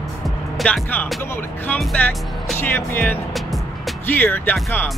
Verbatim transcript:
dot com. Come over to comeback champion gear dot com.